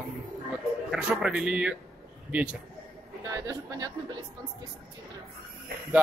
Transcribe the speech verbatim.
Вот. Хорошо провели вечер. Да, и даже понятны были испанские субтитры. Да.